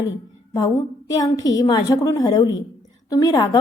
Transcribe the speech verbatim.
भाऊ, ती अंगठी माझ्याकडून हरवली. तुम्ही रागा